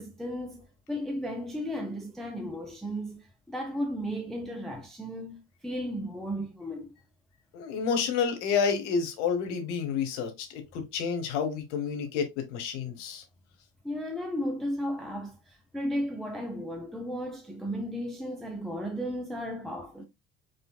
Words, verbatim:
Distance will eventually understand emotions that would make interaction feel more human. Emotional A I is already being researched. It could change how we communicate with machines. Yeah, and I've noticed how apps predict what I want to watch. Recommendations algorithms are powerful.